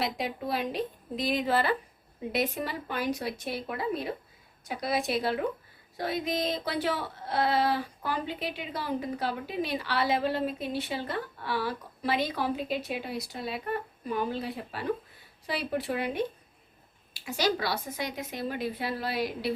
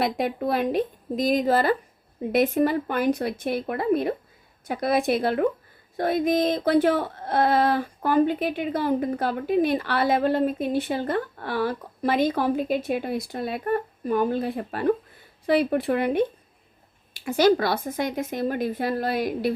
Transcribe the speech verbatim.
Method two అండి. దీని ద్వారా డెసిమల్ పాయింట్స్ వచ్చేవి కూడా మీరు చక్కగా చేయగలరు. సో ఇది కొంచెం కాంప్లికేటెడ్గా ఉంటుంది కాబట్టి నేను ఆ లెవెల్లో మీకు ఇనిషియల్గా మరీ కాంప్లికేట్ చేయడం ఇష్టం లేక మామూలుగా చెప్పాను. సో ఇప్పుడు చూడండి, సేమ్ ప్రాసెస్ అయితే సేమ్ డివిజన్లో